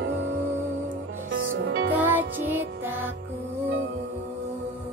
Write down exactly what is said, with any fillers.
sukacitaku.